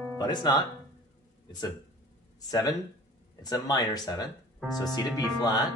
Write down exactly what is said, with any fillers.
but it's not. It's a seven, it's a minor seventh. So C to B flat,